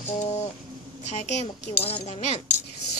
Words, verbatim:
어, 달게 먹기 원한다면